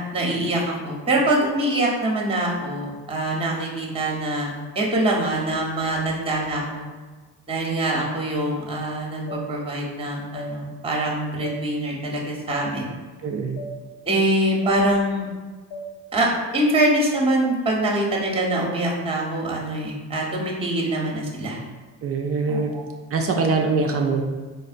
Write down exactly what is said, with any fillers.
naiiyak ako. Pero 'pag umiiyak naman na ako, ah, nakikita na eto lang, ah, na matanda na ako. Dahil nga ako yung, ah, nagpo-provide ng ano, parang breadwinner talaga sa'min. Eh, parang, ah, in fairness naman 'pag nakita nila na umiyak na ako ano, eh, ah, tumitigil naman na sila. Hmm. Ah, so kailangan umiyak ka muna?